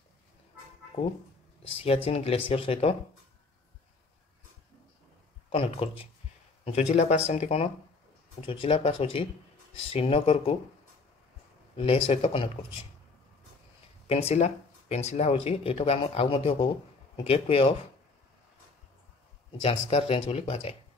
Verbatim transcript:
को सियाचिन ग्लेशियर सहित कनेक्ट करुच्ची। जोजिला पास सेमती कौन जोजिला पास होची श्रीनगर को लेह सहित कनेक्ट करुच्ची। पेनसिला पेनसिला होची एटा को आम आउ मध्य को गेटवे ऑफ जांस्कार रेंज बोली कहा जाए।